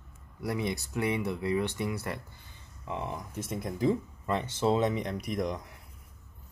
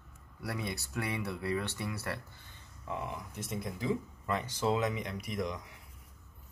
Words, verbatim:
let me explain the various things that uh, this thing can do, right? So let me empty the